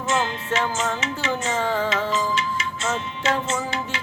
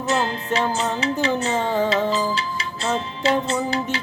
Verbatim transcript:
వంశమందున అత్త ఉంది